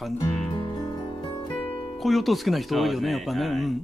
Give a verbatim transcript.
こういう音好きな人多いよね、やっぱね。うん